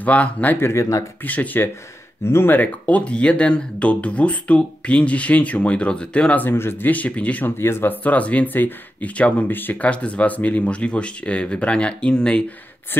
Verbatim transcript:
Dwa, najpierw jednak piszecie numerek od jeden do dwustu pięćdziesięciu, moi drodzy. Tym razem już jest dwieście pięćdziesiąt, jest Was coraz więcej i chciałbym, byście każdy z Was mieli możliwość wybrania innej cyfry.